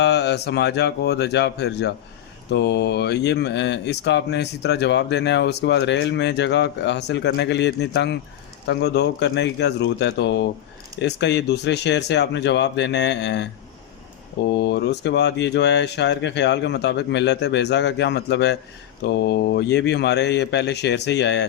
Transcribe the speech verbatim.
समाजा को दजा फिर जा, तो ये इसका आपने इसी तरह जवाब देना है। उसके बाद रेल में जगह हासिल करने के लिए इतनी तंग तंगो दो करने की क्या ज़रूरत है, तो इसका ये दूसरे शेर से आपने जवाब देने हैं। और उसके बाद ये जो है शायर के ख़्याल के मुताबिक मिल्लत बेज़ा का क्या मतलब है, तो ये भी हमारे ये पहले शेर से ही आया है।